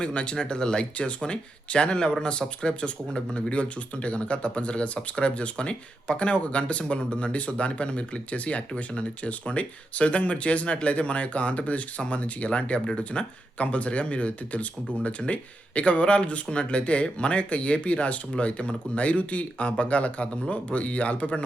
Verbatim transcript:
మీకు నచ్చినట్లయితే లైక్ చేసుకొని ఛానల్ ఎవరైనా సబ్స్క్రైబ్ చేసుకోకుండా మన వీడియోలు చూస్తుంటే కనుక తప్పనిసరిగా సబ్స్క్రైబ్ చేసుకొని పక్కనే ఒక గంట సింబల్ ఉంటుందండి. సో దానిపైన మీరు క్లిక్ చేసి యాక్టివేషన్ అనేది చేసుకోండి. సో విధంగా మీరు చేసినట్లయితే మన యొక్క ఆంధ్రప్రదేశ్కి సంబంధించి ఎలాంటి అప్డేట్ వచ్చినా కంపల్సరీగా మీరు అయితే తెలుసుకుంటూ ఉండొచ్చండి. ఇక వివరాలు చూసుకున్నట్లయితే మన యొక్క ఏపీ రాష్ట్రంలో అయితే మనకు నైరుతి బంగాళాఖాతంలో ఈ అల్పపీడనం